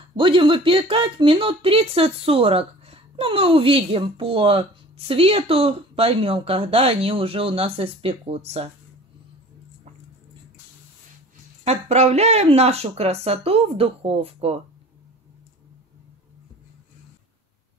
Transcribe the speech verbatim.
Будем выпекать минут тридцать-сорок. Ну, мы увидим по цвету, поймем, когда они уже у нас испекутся. Отправляем нашу красоту в духовку.